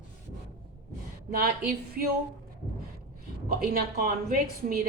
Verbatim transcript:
Now if you in a convex mirror